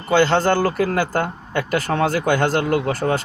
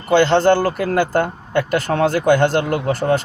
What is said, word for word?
কয় হাজার লোকের নেতা, একটা সমাজে কয় হাজার লোক বসবাস